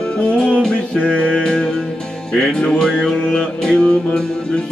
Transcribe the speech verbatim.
huomiseen. En voi olla ilman